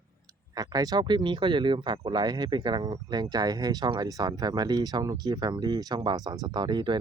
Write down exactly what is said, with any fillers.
หากใครชอบคลิปนี้ก็อย่าลืมฝากกดไลค์ให้เป็นกำลังแรงใจให้ช่องอดิศร Family ช่องนุกกี้ Family ช่องบ่าวสอนสตอรี่ด้วย